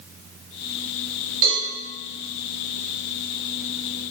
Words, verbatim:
(no speech)